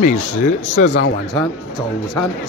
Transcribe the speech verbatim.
美食社长晚餐早午餐